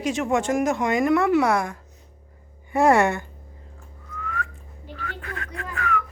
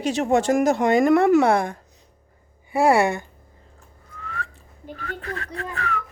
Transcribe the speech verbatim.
কিছু পছন্দ হয় না মাম্মা? হ্যাঁ